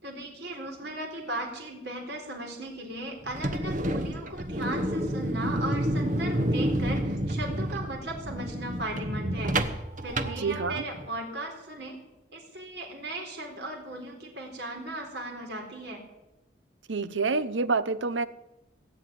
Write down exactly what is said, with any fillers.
तो देखिए, रोजमर्रा की बातचीत बेहतर समझने के लिए अलग-अलग बोलियों को ध्यान से सुनना और संदर्भ देखकर शब्दों का मतलब समझना फायदेमंद है। फिल्में जी या हाँ। फिर पॉडकास्ट सुने, इससे नए शब्द और बोलियों की पहचानना आसान हो जाती है। ठीक है, ये बातें तो मैं